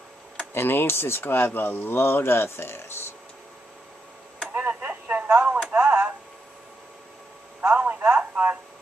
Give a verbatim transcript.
And he subscribed a load of theirs. And in addition, not only that, not only that, but